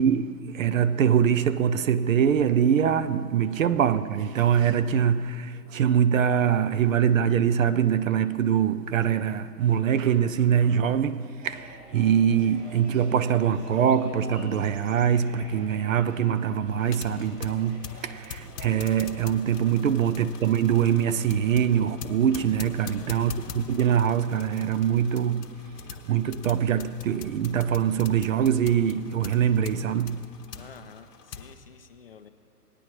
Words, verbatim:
E era terrorista contra C T, ali a, metia bala, cara. Então era, tinha, tinha muita rivalidade ali, sabe? Naquela época do cara era moleque ainda assim, né? Jovem. E a gente apostava uma coca, apostava dois reais para quem ganhava, quem matava mais, sabe? Então é, é um tempo muito bom. O tempo também do M S N, Orkut, né, cara? Então o tempo de Lan House, cara, era muito, muito top, já que tu- a gente tá falando sobre jogos e eu relembrei, sabe? Aham, sim, sim, sim, eu lembro.